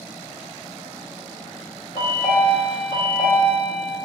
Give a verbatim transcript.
(no speech)